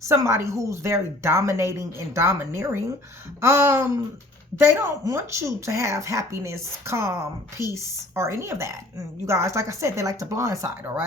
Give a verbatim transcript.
somebody who's very dominating and domineering, um, they don't want you to have happiness, calm, peace, or any of that. And you guys, like I said, they like to blindside, all right?